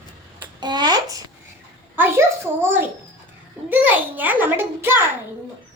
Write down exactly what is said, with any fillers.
and അയ്യോ sorry ഇത് കഴിഞ്ഞാൽ നമ്മുടെ ഇതായിരുന്നു